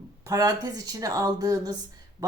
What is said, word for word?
parantez içine aldığınız